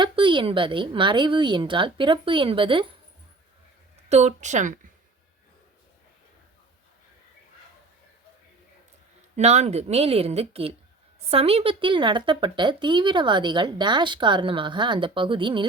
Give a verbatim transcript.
பிறப்பு என்பதை மறைவு என்றால் பிறப்பு என்பது தோற்றம். நான்கு, மேலிருந்து கீழ். சமீபத்தில் நடத்தப்பட்ட தீவிரவாதிகள் டேஷ் காரணமாக அந்த பகுதி நில